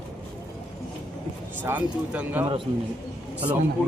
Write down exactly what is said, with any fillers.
శాంతియుతంగా